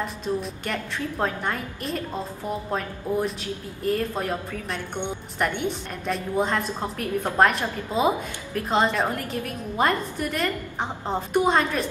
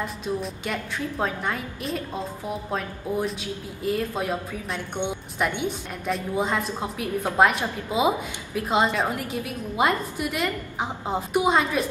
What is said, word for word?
has to get three point nine eight or four point oh G P A for your pre-medical studies, and then you will have to compete with a bunch of people because they're only giving one student out of two hundred